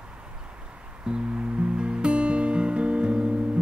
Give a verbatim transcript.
(no speech)